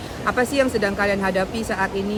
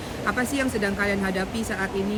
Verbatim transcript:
Apa sih yang sedang kalian hadapi saat ini?